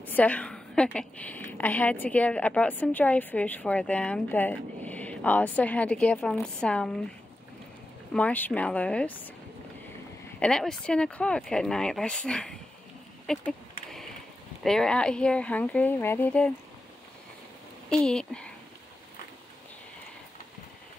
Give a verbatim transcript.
So I had to give, I brought some dry food for them, but I also had to give them some marshmallows. And that was ten o'clock at night last night. They were out here hungry, ready to eat.